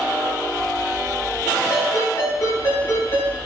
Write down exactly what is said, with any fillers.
(no speech)